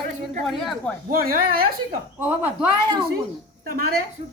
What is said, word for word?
ભણ્યો આયા છે કે ઓહો બધો આયા હું તમારે